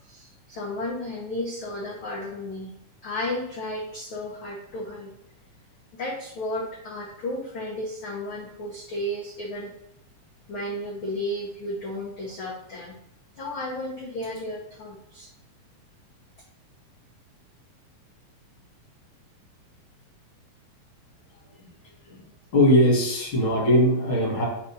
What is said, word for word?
Someone finally saw the part of me I tried so hard to hide. That's what a true friend is, someone who stays even when you believe you don't deserve them. Now I want to hear your thoughts. Oh yes, you know, again, I am happy.